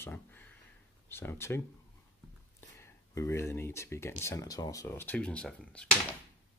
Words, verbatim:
So, so two. We really need to be getting centre torsos. Twos and sevens. Come on.